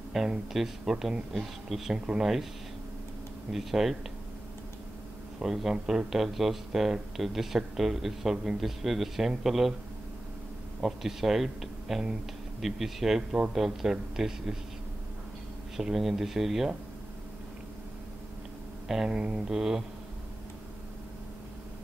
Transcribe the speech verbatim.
and this button is to synchronize the site. For example, it tells us that uh, this sector is serving this way, the same color of the site, and the P C I plot tells that this is serving in this area. And uh,